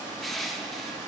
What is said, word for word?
(no speech)